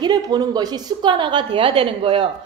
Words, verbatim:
자기를 보는 것이 습관화가 돼야 되는 거예요.